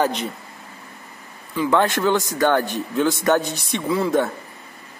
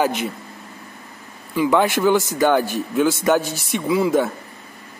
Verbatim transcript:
em baixa velocidade, velocidade de segunda,